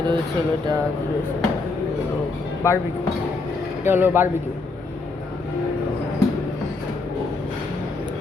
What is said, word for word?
রয়েছে হলো এটা রয়েছে বারবিকিউ, এটা হলো বারবিকিউ।